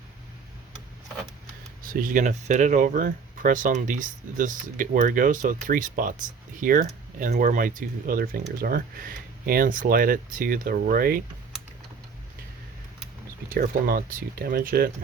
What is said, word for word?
So you're going to fit it over, press on these, this where it goes, so three spots here and where my two other fingers are, and slide it to the right. Just be careful not to damage it.